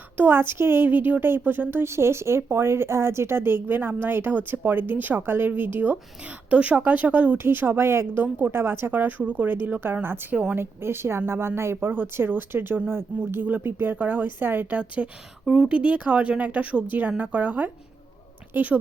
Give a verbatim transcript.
তো আজকের এই ভিডিওটা এই পর্যন্তই শেষ। এর পরের যেটা দেখবেন আপনারা এটা হচ্ছে পরের দিন সকালের ভিডিও। তো সকাল সকাল উঠেই সবাই একদম কোটা বাছা করা শুরু করে দিল, কারণ আজকে অনেক বেশি রান্নাবান্না। এরপর হচ্ছে রোস্টের জন্য মুরগিগুলো প্রিপেয়ার করা হয়েছে, আর এটা হচ্ছে রুটি দিয়ে খাওয়ার জন্য একটা সবজি রান্না করা হয়। এই